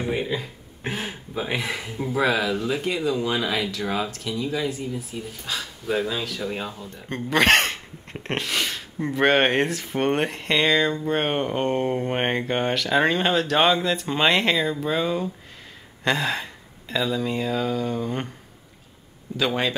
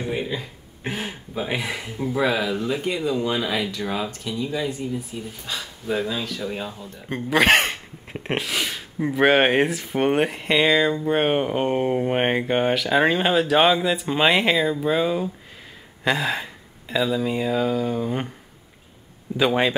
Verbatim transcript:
later. Bye. Bruh, look at the one I dropped. Can you guys even see this? Look, let me show y'all. Hold up. Bruh. Bruh, it's full of hair, bro. Oh my gosh. I don't even have a dog that's my hair, bro. L M A O. The white